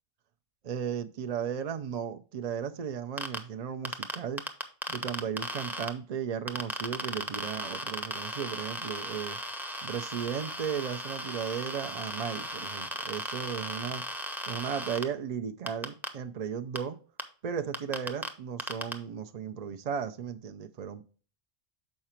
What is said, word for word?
Eh, tiraderas, no. Tiraderas se le llama en el género musical de cuando hay un cantante ya reconocido que le tira a otro desconocido. Por ejemplo, eh, Residente le hace una tiradera a Mike, por ejemplo. Eso es una, es una batalla lirical entre ellos dos, pero estas tiraderas no son, no son improvisadas, ¿sí me entiendes? Fueron